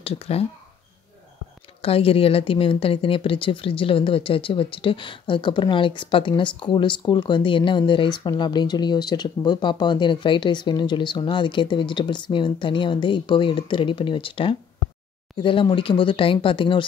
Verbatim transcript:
இருக்கிறேன். காய்கறி எல்லாத்தையுமே வந்து தனித்தனியாக பிரித்து ஃப்ரிட்ஜில் வந்து வச்சாச்சு. வச்சுட்டு அதுக்கப்புறம் நாளைக்கு பார்த்திங்கன்னா ஸ்கூலு ஸ்கூலுக்கு வந்து என்ன வந்து ரைஸ் பண்ணலாம் அப்படின்னு சொல்லி யோசிச்சுட்டு இருக்கும்போது பாப்பா வந்து எனக்கு ஃப்ரைட் ரைஸ் வேணும்னு சொல்லி சொன்னால் அதுக்கேற்ற வெஜிடபிள்ஸுமே வந்து தனியாக வந்து இப்போவே எடுத்து ரெடி பண்ணி வச்சுட்டேன். இதெல்லாம் முடிக்கும்போது டைம் பார்த்திங்கன்னா ஒரு